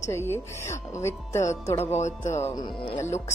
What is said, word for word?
चाहिए विथ थोड़ा बहुत लुक